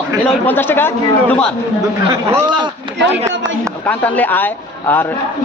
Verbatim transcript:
এলো পঞ্চাশ টাকা তোমার কান টানলে আয় আর